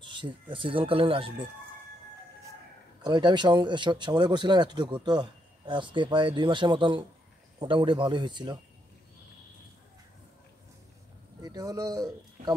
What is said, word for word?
সিজনকালীন আসবে, কারণ এটা আমি সংগ্রহ করছিলাম এতটুকু, তো আজকে প্রায় দুই মাসের মতন মোটামুটি ভালোই হয়েছিল। এটা হলো